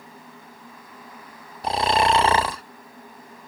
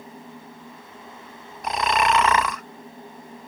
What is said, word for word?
(no speech)